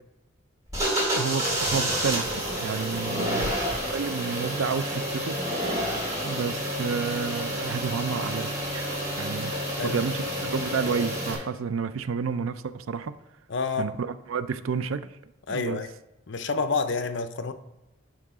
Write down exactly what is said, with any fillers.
هو هو مختلف يعني، أقل من مبدع أوي في فكرته، بس آه، هادي معمر عليه يعني، ما بيعملش نفس اللون بتاع الويس بصراحة. حاسس إن مفيش ما بينهم منافسة بصراحة، يعني اه. كل واحد مؤدي في تون شكل ايوه ايوه، بس. مش شبه بعض يعني ما يتقارنوا.